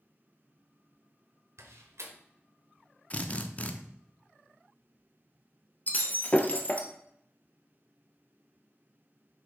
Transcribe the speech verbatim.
(no speech)